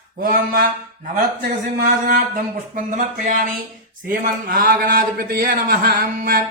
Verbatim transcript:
ఓం నవరత్నక సింహాసనార్థం పుష్పం సమర్పయామి శ్రీమన్మహాగణాధిపతయే నమః